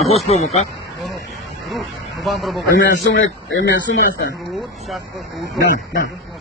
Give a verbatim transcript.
Fost provocat? Nu, nu. Brut. Nu v-am provocat. Îmi asum, îmi asum asta. Brut și-ați făcut. Da, da.